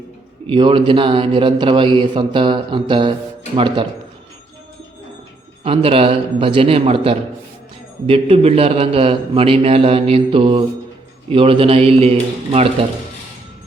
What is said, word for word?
ಏಳು ದಿನ ನಿರಂತರವಾಗಿ ಸಂತ ಅಂತ ಮಾಡ್ತಾರೆ, ಅಂದ್ರೆ ಭಜನೆ ಮಾಡ್ತಾರೆ. ಬಿಟ್ಟು ಬಿಡ್ಲಾರ್ದಂಗೆ ಮಣಿ ಮ್ಯಾಲೆ ನಿಂತು ಏಳು ದಿನ ಇಲ್ಲಿ ಮಾಡ್ತಾರೆ.